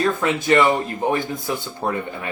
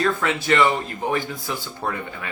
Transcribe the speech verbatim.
Dear friend Joe, you've always been so supportive, and I